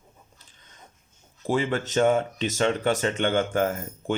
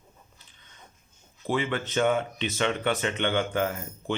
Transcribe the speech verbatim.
कोई बच्चा T shirt का सेट लगाता है, कोई